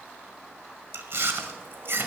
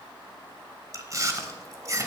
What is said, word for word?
(no speech)